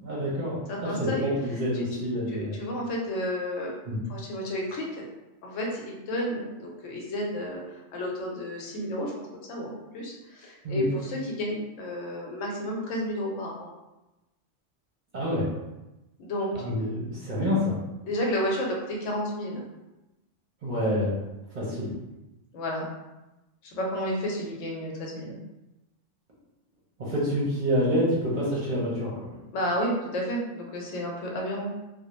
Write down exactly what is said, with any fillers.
Ah d'accord. Ça Ah, ça t'installe, dépend qu'ils aident tu s aussi, heu, tu les tu vois, en fait, heu, mmh mh. pour acheter une voiture électrique, en fait, ils te donnent donc heu, ils aident, heu, à la hauteur de six mille euros, je crois, un truc comme ça ou un peu plus Mmh et mh. pour ceux qui gagnent, heu, maximum treize mille euros par an. Ah ouais. Donc Ah mais c'est rien ça. déjà que la voiture, elle doit coûter quarante mille. Ouais, facile. Voilà. Je sais pas comment il fait celui qui gagne, heu, treize mille. En fait, celui qui a l'aide, il peut pas s'acheter la voiture, quoi. Bah oui, tout à fait, donc heu, c'est un peu aberrant.